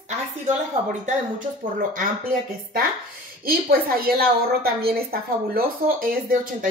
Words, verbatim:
ha sido la favorita de muchos por lo amplia que está. Y pues ahí el ahorro también está fabuloso, es de ochenta y